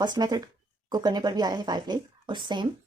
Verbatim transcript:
first method को करने पर भी आया है फाइव लेग और सेम